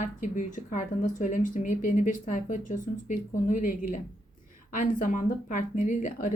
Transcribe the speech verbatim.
Ki büyücü kartında söylemiştim. Yepyeni bir sayfa açıyorsunuz bir konuyla ilgili. Aynı zamanda partneriyle arasında